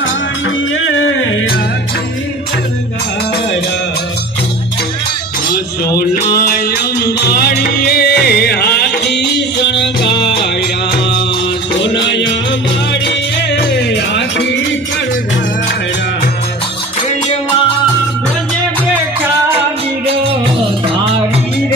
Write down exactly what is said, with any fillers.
सोनाय अंबाड़िए हाथी शणगाया सोनाय अंबाड़िए हाथी शणगाया भजे बेटा वीरो धारी।